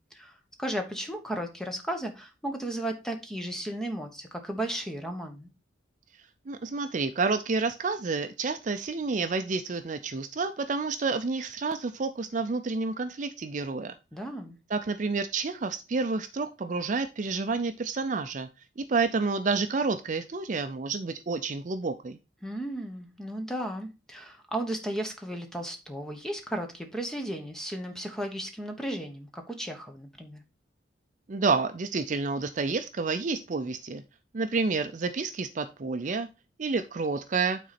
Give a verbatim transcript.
Скажи, а почему короткие рассказы могут вызывать такие же сильные эмоции, как и большие романы? Ну, смотри, короткие рассказы часто сильнее воздействуют на чувства, потому что в них сразу фокус на внутреннем конфликте героя. Да, Так, например, Чехов с первых строк погружает переживания персонажа, и поэтому даже короткая история может быть очень глубокой. м, ну да. А у Достоевского или Толстого есть короткие произведения с сильным психологическим напряжением, как у Чехова, например? Да, действительно, у Достоевского есть повести, например, «Записки из подполья» или «Кроткая».